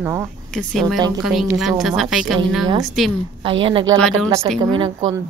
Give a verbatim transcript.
no? Kasi so, mayroon kaming lunch, so sasakay kami ng steam. Ayan, naglalakad-lakad kami ng konti.